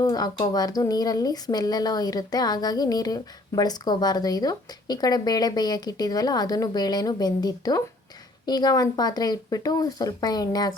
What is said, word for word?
ಹಾಕೋಬಾರ್ದು, ನೀರಲ್ಲಿ ಸ್ಮೆಲ್ಲೆಲ್ಲ ಇರುತ್ತೆ, ಹಾಗಾಗಿ ನೀರು ಬಳಸ್ಕೋಬಾರ್ದು ಇದು. ಈ ಕಡೆ ಬೇಳೆ ಬೇಯಕ್ಕೆ ಇಟ್ಟಿದ್ವಲ್ಲ ಅದನ್ನು ಬೇಳೆನೂ ಬೆಂದಿತ್ತು. ಈಗ ಒಂದು ಪಾತ್ರೆ ಇಟ್ಬಿಟ್ಟು ಸ್ವಲ್ಪ ಎಣ್ಣೆ ಹಾಕಿ